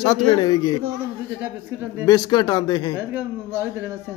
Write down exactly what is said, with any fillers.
सत्त जने होई गए बिस्किट आंदे हैं